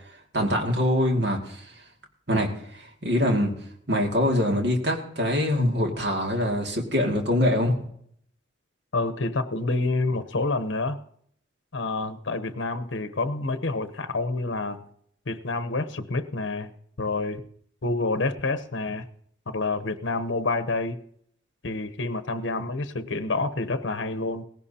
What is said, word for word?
tạm tạm thôi mà. Mà này, ý là mày có bao giờ mà đi các cái hội thảo hay là sự kiện về công nghệ không? Ừ, thì ta cũng đi một số lần nữa. À, tại Việt Nam thì có mấy cái hội thảo như là Việt Nam Web Summit nè, rồi Google Dev Fest nè, hoặc là Việt Nam Mobile Day. Thì khi mà tham gia mấy cái sự kiện đó thì rất là hay luôn.